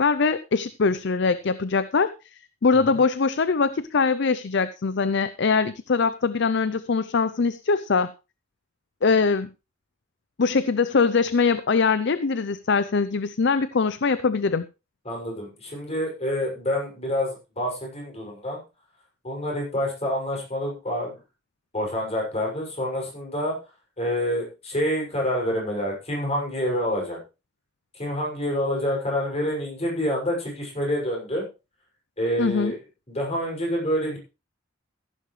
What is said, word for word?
yapacaklar ve eşit bölüştürerek yapacaklar. Burada da boş boşuna bir vakit kaybı yaşayacaksınız. Hani eğer iki tarafta bir an önce sonuçlansın istiyorsa e, bu şekilde sözleşme yap- ayarlayabiliriz isterseniz gibisinden bir konuşma yapabilirim. Anladım. Şimdi e, ben biraz bahsedeyim durumdan. Bunlar ilk başta anlaşmalı var, boşanacaklardı. Sonrasında e, şey karar veremeler. Kim hangi evi alacak? Kim hangi evi alacağı karar veremeyince bir anda çekişmeliğe döndü. Hı hı. E, daha önce de böyle bir